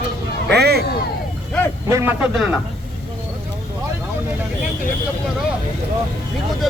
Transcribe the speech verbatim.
నేను మద్దతు